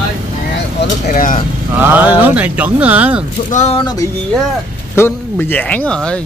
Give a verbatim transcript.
Ôi thuốc này nè. Ờ, thuốc này chuẩn nữa. Thuốc đó nó bị gì á? Thuốc bị giãn rồi.